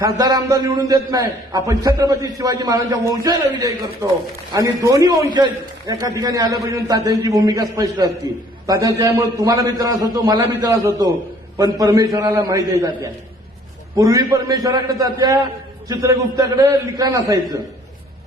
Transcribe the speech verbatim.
खासदार आमदार निवडून देत नाही, आपण छत्रपती शिवाजी महाराजांच्या वंशाला विजय करतो आणि दोन्ही वंशज एका ठिकाणी आल्या पाहिजे. तात्यांची भूमिका स्पष्ट असते. तात्या त्यामुळे तुम्हाला बी त्रास होतो, मला बी त्रास होतो, पण परमेश्वराला माहिती आहे. तात्या पूर्वी परमेश्वराकडे तात्या चित्रगुप्ताकडे लिखाण असायचं.